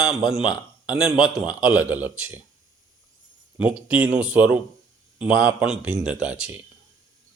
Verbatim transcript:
મનમાં અને મતમાં અલગ અલગ છે. મુક્તિનું સ્વરૂપમાં પણ ભિન્નતા છે.